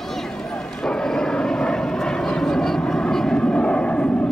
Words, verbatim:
(no speech)